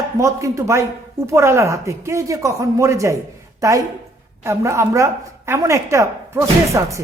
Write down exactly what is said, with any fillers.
মত কিন্তু ভাই উপরওয়ালার হাতে, কে যে কখন মরে যায়। তাই আমরা আমরা এমন একটা প্রসেস আছে